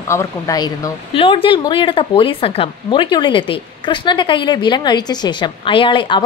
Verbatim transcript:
അവർക്കുണ്ടായിരുന്നു. ലോഡ്ജിൽ മുറിയെടുത്ത പോലീസ് സംഘം മുറിക്കുള്ളിലെത്തി കൃഷ്ണന്റെ കയ്യിലെ വിലങ്ങഴിച്ച ശേഷം അയാളെ